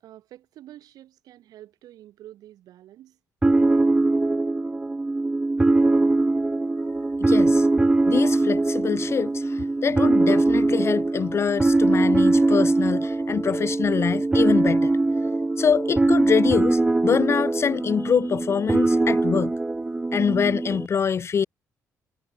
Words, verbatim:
Uh, flexible shifts can help to improve this balance. Yes, these flexible shifts that would definitely help employers to manage personal and professional life even better. So it could reduce burnouts and improve performance at work. And when employee feel